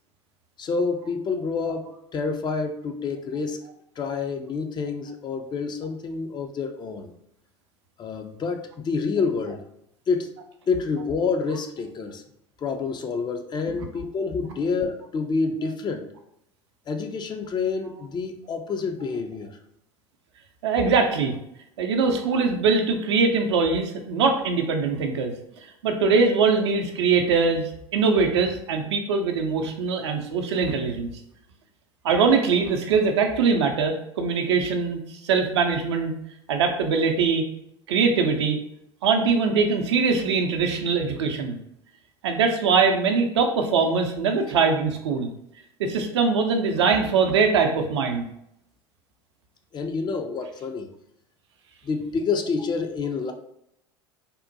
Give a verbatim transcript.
So people grow up terrified to take risk, try new things, or build something of their own. Uh, but the real world, it it reward risk takers, problem solvers, and people who dare to be different. Education train the opposite behavior. Uh, Exactly. Uh, You know, school is built to create employees, not independent thinkers. But today's world needs creators, innovators, and people with emotional and social intelligence. Ironically, the skills that actually matter communication, self management, adaptability, creativity aren't even taken seriously in traditional education. And that's why many top performers never thrived in school. The system wasn't designed for their type of mind. And you know what funny? The biggest teacher in life